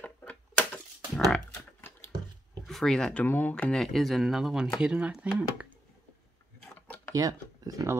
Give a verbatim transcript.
Alright. Free that Dimorc, and there is another one hidden, I think. Yep, there's another